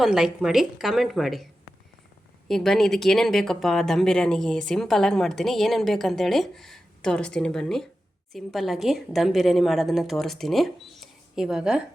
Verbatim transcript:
ಒಂದು ಲೈಕ್ ಮಾಡಿ, ಕಾಮೆಂಟ್ ಮಾಡಿ. ಈಗ ಬನ್ನಿ, ಇದಕ್ಕೆ ಏನೇನು ಬೇಕಪ್ಪ ದಮ್ ಬಿರಿಯಾನಿಗೆ ಸಿಂಪಲ್ಲಾಗಿ ಮಾಡ್ತೀನಿ, ಏನೇನು ಬೇಕಂತೇಳಿ ತೋರಿಸ್ತೀನಿ. ಬನ್ನಿ, ಸಿಂಪಲ್ಲಾಗಿ ದಮ್ ಬಿರಿಯಾನಿ ಮಾಡೋದನ್ನು ತೋರಿಸ್ತೀನಿ. ಇವಾಗ